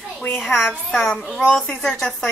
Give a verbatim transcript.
We have some rolls. These are just like